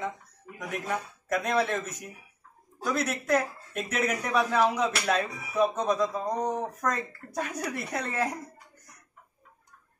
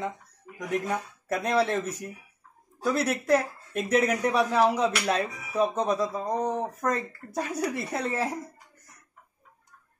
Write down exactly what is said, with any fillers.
तो देखना करने वाले हो बीसी तो भी दिखते हैं। एक डेढ़ घंटे बाद मैं आऊँगा अभी लाइव तो आपको बताता हूँ। ओ फ्रेक चार्जर निकल गया है।